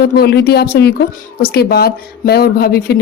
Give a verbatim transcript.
बोल रही थी आप सभी को। उसके बाद मैं और भाभी फिर